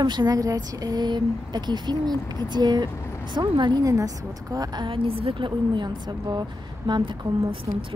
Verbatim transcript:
Muszę nagrać y, taki filmik, gdzie są maliny na słodko, a niezwykle ujmująco, bo mam taką mocną trudność.